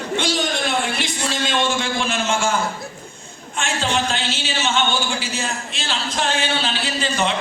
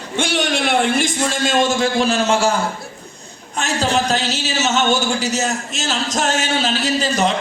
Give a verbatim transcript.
ಇಲ್ವಲ್ಲ ಇಂಗ್ಲೀಷ್ ಮೀಡಿಯಮೇ ಓದಬೇಕು ನನ್ನ ಮಗ. ಆಯ್ತಮ್ಮ ತಾಯಿ, ನೀನೇನು ಮಹಾ ಓದ್ಬಿಟ್ಟಿದ್ಯಾ? ಏನು ಅಂಥ ಏನು ನನಗಿಂತ ದೊಡ್ಡ